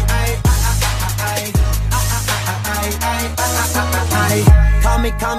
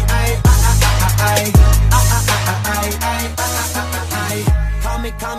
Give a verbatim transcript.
Call me, call me.